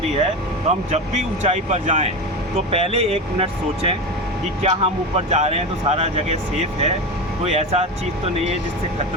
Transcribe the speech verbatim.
है तो हम जब भी ऊंचाई पर जाएं तो पहले एक मिनट सोचें कि क्या हम ऊपर जा रहे हैं तो सारा जगह सेफ है, कोई ऐसा चीज़ तो नहीं है जिससे खतरा